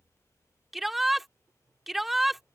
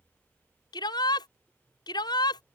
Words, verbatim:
Get off! Get off!